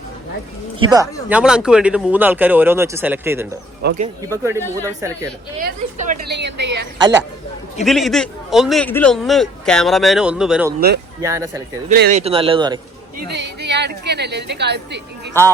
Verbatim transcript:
ഹിബ, നമ്മൾ അനക്ക് വേണ്ടിട്ട് മൂന്നാൾക്കാർ ഓരോന്ന് വെച്ച് സെലക്ട് ചെയ്തിട്ടുണ്ട്. ഓക്കെ, ഹിബക്ക് വേണ്ടി മൂന്നാൾ സെലക്ട് ചെയ്ത്. അല്ല, ഇതിൽ ഇത് ഒന്ന് ഇതിലൊന്ന് ക്യാമറമാനോ ഒന്ന് ഇവനോ ഒന്ന് ഞാനാ സെലക്ട് ചെയ്തത്. ഇതിൽ ഏത് ഏറ്റവും നല്ലതെന്ന് പറയും. ആ